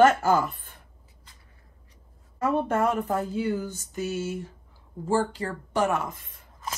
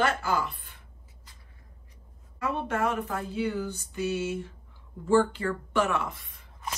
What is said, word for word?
butt off. How about if I use the work your butt off?